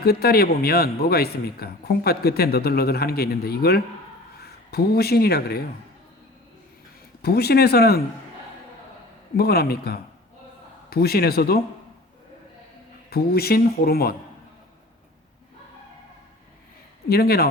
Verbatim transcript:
끝다리에 보면 뭐가 있습니까? 콩팥 끝에 너덜너덜 하는 게 있는데 이걸 부신이라 그래요. 부신에서는 뭐가 납니까? 부신에서도 부신 호르몬 이런 게 나옵니다.